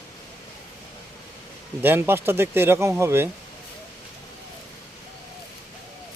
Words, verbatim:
ধ্যান পাশটা দেখতে এরকম হবে।